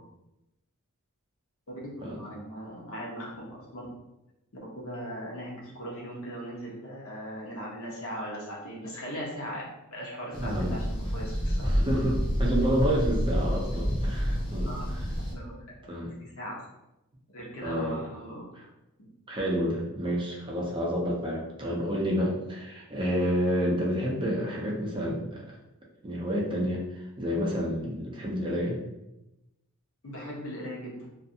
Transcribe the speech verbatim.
طريقة الأونلاين أنا قاعد معاكم أصلا. لو كده نحجز كورة في يوم كده وننزل آه، نلعب لنا ساعة ولا ساعتين، بس خليها ساعة يعني بلاش حوار الساعتين ده عشان بفويس في الساعة. عشان بضايق في الساعة أصلا. اه طيب. في ساعة غير كده طيب، بقى. حلو ده، ماشي خلاص هظبط معاك. طيب قول لي بقى، آه، أنت بتحب حاجات مثلا، يعني هوايات تانية، زي مثلا اللي بتحب القراية؟ بحب القراية جدا.